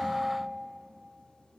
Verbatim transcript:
(no speech)